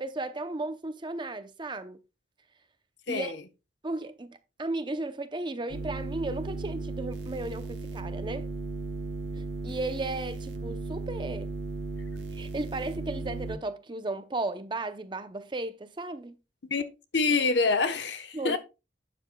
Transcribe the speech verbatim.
pessoa é até um bom funcionário, sabe? E é Sei. porque, amiga, juro, foi terrível. E pra mim, eu nunca tinha tido uma reunião com esse cara, né? E ele é, tipo, super. Ele parece aqueles heterotópicos que usam pó e base e barba feita, sabe? Mentira! Juro.